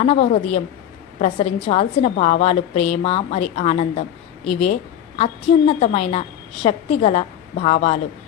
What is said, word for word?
మానవ హృదయం ప్రసరించాల్సిన భావాలు ప్రేమ మరి ఆనందం. ఇవే అత్యున్నతమైన శక్తిగల భావాలు.